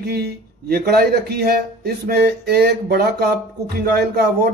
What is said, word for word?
की ये कढ़ाई रखी है, इसमें एक बड़ा कप कुकिंग ऑयल का वो